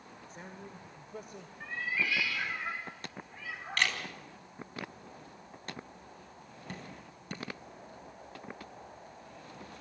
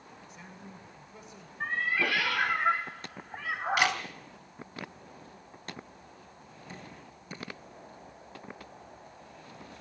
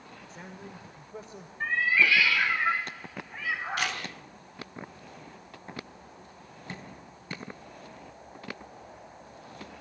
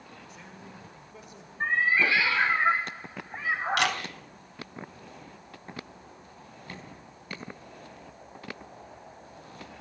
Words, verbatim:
Sounding impressive.